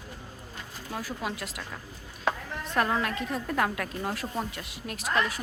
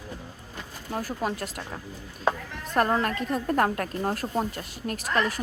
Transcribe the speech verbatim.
নয়শো পঞ্চাশ টাকা। সালোয়ার নাকি থাকবে, দামটা কি নয়শো পঞ্চাশ। Next collection